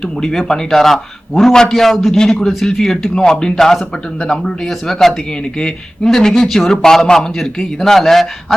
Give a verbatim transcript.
முடிவே பண்ணிட்டாராம். ஒரு வாட்டியாவது டிடி கூட செல்ஃபி எடுத்துக்கணும் அப்படின்ட்டு ஆசைப்பட்டு இருந்த நம்மளுடைய சிவகார்த்திகேயனுக்கு இந்த நிகழ்ச்சி ஒரு பாலமா அமைஞ்சிருக்கு. இதனால